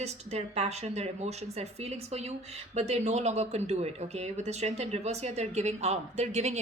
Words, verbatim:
their passion, their emotions, their feelings for you, but they no longer can do it. Okay, with the strength in reverse here, they're giving up. They're giving